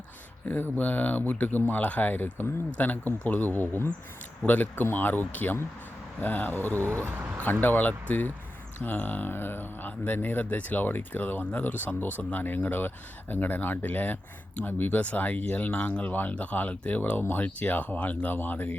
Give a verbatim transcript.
வீட்டுக்கும் அழகாக இருக்கும், தனக்கும் பொழுது போகும், உடலுக்கும் ஆரோக்கியம். ஒரு கண்ட வளர்த்து அந்த நேரத்தை செலவழிக்கிறது வந்து அது ஒரு சந்தோஷம்தான். எங்களோட எங்களோட நாட்டில் விவசாயிகள் நாங்கள் வாழ்ந்த காலத்தை இவ்வளவு மகிழ்ச்சியாக வாழ்ந்த மாதிரி